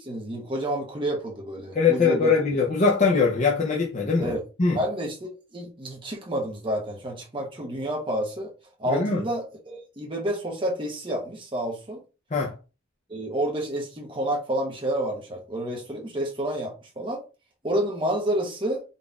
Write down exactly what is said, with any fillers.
diyeyim. Kocaman bir kule yapıldı böyle. Evet Uzun evet böyle biliyorum. Uzaktan gördüm. Yakında gitmedim de. Evet. Hı. Ben de işte ilk çıkmadım zaten. Şu an çıkmak çok dünya pahası. Altında İ B B sosyal tesisi yapmış sağ olsun. Ha. Ee, orada işte eski bir konak falan bir şeyler varmış artık. Orada restore etmiş, restoran yapmış falan. Oranın manzarası